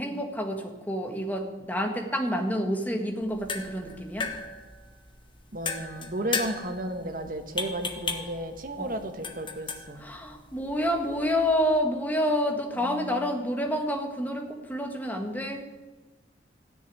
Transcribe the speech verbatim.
행복하고 좋고 이거 나한테 딱 맞는 옷을 입은 것 같은 그런 느낌이야? 맞아. 노래방 가면 내가 이제 제일 많이 부르는 게 친구라도 될 걸 그랬어. 뭐야 뭐야 뭐야 너 다음에 나랑 노래방 가면 그 노래 꼭 불러주면 안 돼?